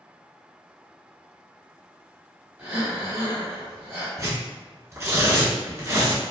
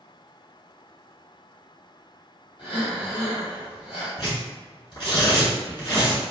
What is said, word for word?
(no speech)